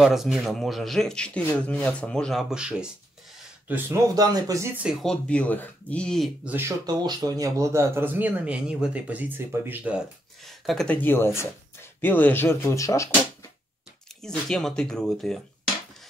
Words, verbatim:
размена можно же эф четыре разменяться, можно а бэ шесть. То есть, но в данной позиции ход белых. И за счет того, что они обладают разменами, они в этой позиции побеждают. Как это делается? Белые жертвуют шашку и затем отыгрывают ее.